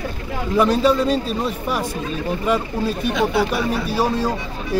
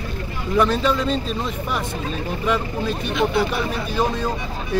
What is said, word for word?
Lamentablemente no es fácil encontrar un equipo totalmente idóneo.